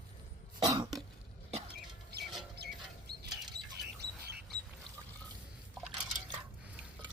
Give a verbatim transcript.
(no speech)